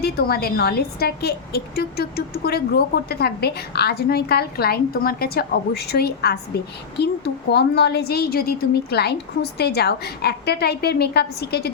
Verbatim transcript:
যদি তোমাদের নলেজটাকে একটু একটু একটু একটু করে গ্রো করতে থাকবে, আজ নয় কাল ক্লায়েন্ট তোমার কাছে অবশ্যই আসবে। কিন্তু কম নলেজেই যদি তুমি ক্লায়েন্ট খুঁজতে যাও, একটা টাইপের মেকআপ শিখে যদি